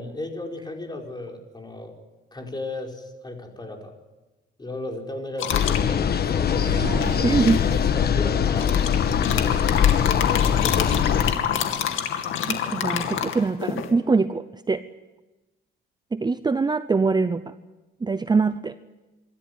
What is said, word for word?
営業に限らず、あの関係ある方々、いろいろ絶対お願いします。普段からニコニコして、なんかいい人だなって思われるのが大事かなって